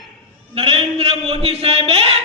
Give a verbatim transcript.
નરેન્દ્ર મોદી સાહેબે